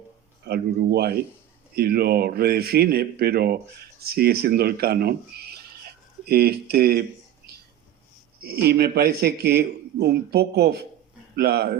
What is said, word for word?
al Uruguay y lo redefine, pero sigue siendo el canon. Este, y me parece que un poco la,